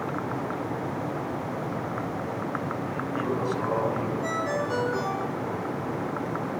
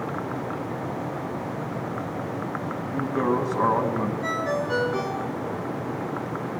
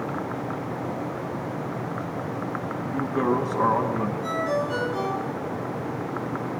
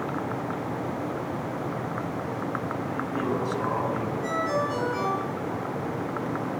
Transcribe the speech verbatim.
Those are all